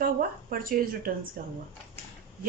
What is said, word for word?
का हुआ, purchase returns का हुआ।